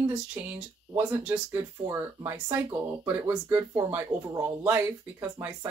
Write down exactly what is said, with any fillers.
this change wasn't just good for my cycle, but it was good for my overall life, because my cycle